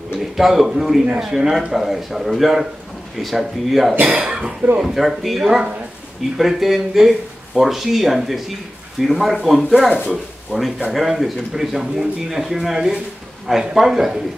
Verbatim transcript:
El Estado plurinacional para desarrollar esa actividad extractiva y pretende por sí, ante sí, firmar contratos con estas grandes empresas multinacionales a espaldas del Estado.